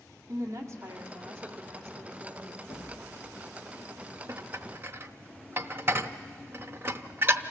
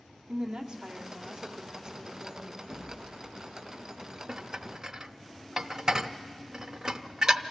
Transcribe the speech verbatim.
In the next fire pan, I put the top of the bowl.